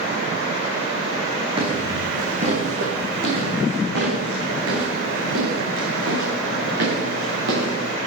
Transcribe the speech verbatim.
(no speech)